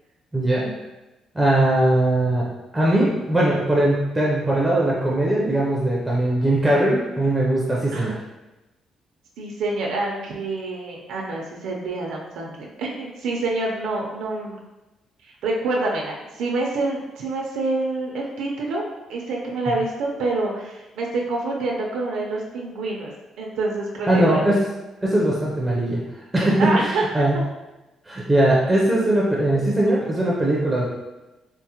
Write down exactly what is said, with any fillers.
Ya. Ah, a mí, bueno, por el, te- por el lado de la comedia, digamos de también Jim Carrey, a mí me gusta, sí, señor. Sí, señor. Ah, que... Ah, no, ese es el de Adam Sandler. Sí, señor, no, no. Recuérdamela. Sí me sé el, sí me sé el, el título y sé que me la he visto, pero me estoy confundiendo con uno de los pingüinos. Entonces creo Ah, que no, bueno. es, eso es bastante malilla. Ah, Ah, ya, esa es una, pe- eh, sí, señor, es una película.